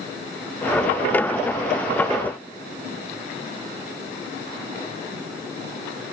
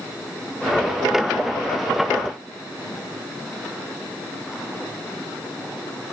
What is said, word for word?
(no speech)